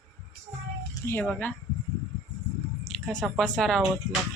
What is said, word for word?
हे बघा कसा पसारा ओतला.